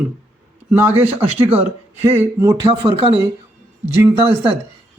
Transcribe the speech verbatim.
नागेश अष्टीकर हे मोठ्या फरकाने जिंकताना दिसत आहेत.